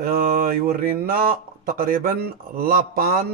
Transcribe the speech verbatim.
يورينا تقريبا لابان